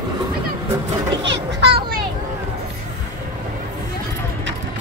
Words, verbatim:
I keep falling.